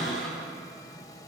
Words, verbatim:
(no speech)